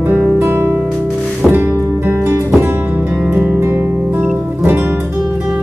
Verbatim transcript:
(no speech)